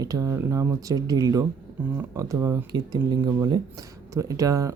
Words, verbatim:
এটার নাম হচ্ছে ডিলডো অথবা কৃত্রিম লিঙ্গ বলে। তো এটা